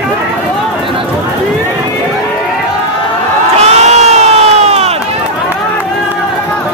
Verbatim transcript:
(no speech)